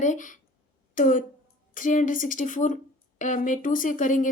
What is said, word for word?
तो three hundred sixty four में to से करेंगे